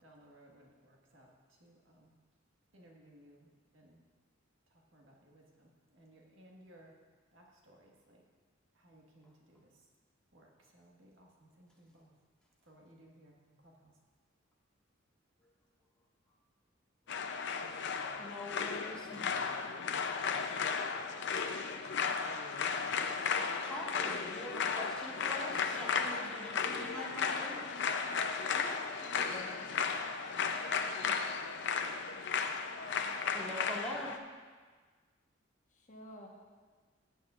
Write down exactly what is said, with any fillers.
down the road when it works out to um, interview you and talk more about your wisdom and your and your backstories, like how you came to do this work. So it'd be awesome. Thank you both for what you do here in Clubhouse.